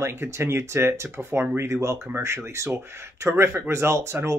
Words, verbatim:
and continue to, to perform really well commercially. So terrific results. I know